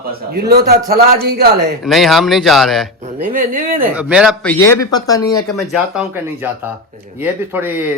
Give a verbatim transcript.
सलाह जी का है नहीं हम नहीं जा रहे हैं नहीं, नहीं, नहीं, नहीं। मेरा ये भी पता नहीं है कि मैं जाता हूँ कि नहीं जाता ये भी थोड़ी